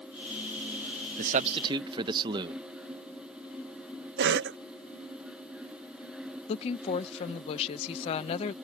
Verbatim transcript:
The substitute for the saloon. Looking forth from the bushes, he saw another